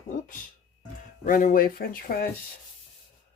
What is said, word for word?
Oops. Runaway French fries.